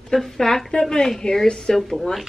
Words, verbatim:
The fact that my hair is so blunt